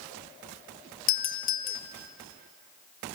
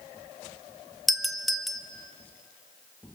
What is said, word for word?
(no speech)